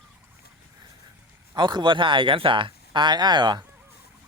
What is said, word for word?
เอาคือว่าถ่ายกันสะอายอ้ายเหรอ